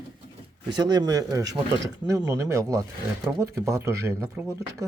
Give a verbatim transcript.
Взяли ми шматочок, ну не ми, а Влад, проводки, багатожильна проводочка.